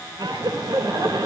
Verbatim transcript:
(no speech)